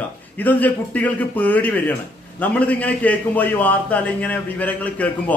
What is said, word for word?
ഇതെന്ന് വെച്ചാൽ കുട്ടികൾക്ക് പേടി വരികയാണ്. നമ്മളിത് ഇങ്ങനെ കേൾക്കുമ്പോൾ, ഈ വാർത്ത അല്ലെങ്കിൽ ഇങ്ങനെ വിവരങ്ങൾ കേൾക്കുമ്പോൾ